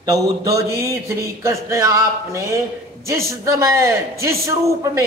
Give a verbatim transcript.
तो उद्धव जी, श्री कृष्ण आपने जिस समय जिस रूप में